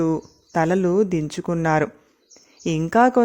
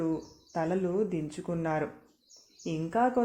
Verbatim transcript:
తలలు దించుకున్నారు. ఇంకా